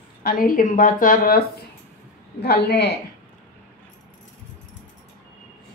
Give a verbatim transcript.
आणि लिंबाचा रस घालणे.